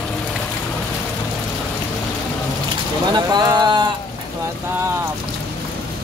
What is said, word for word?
Gimana Pak? Mantap.